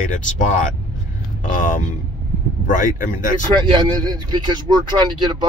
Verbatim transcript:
spot, um, right? I mean, that's... It's, yeah, and it, because we're trying to get a